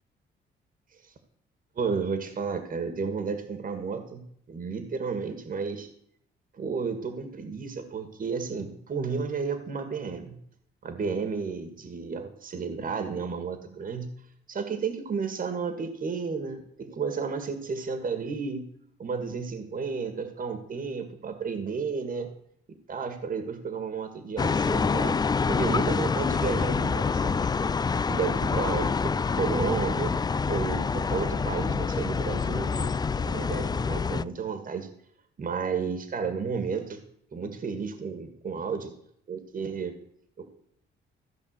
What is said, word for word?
Pô, eu vou te falar, cara, eu tenho vontade de comprar moto, literalmente, mas, pô, eu tô com preguiça, porque, assim, por mim eu já ia pra uma B M. Uma B M de alta cilindrada, né, uma moto grande. Só que tem que começar numa pequena, tem que começar numa cento e sessenta ali, uma duzentos e cinquenta, ficar um tempo para aprender, né, e tal, para depois pegar uma moto de alta cilindrada. Porque eu tenho vontade de viajar muito, assim, deve ficar, não sei, Colômbia, ou qualquer outro país, não sei, do Brasil, né? Eu tenho muita vontade. Mas, cara, no momento, estou muito feliz com, com o áudio, porque eu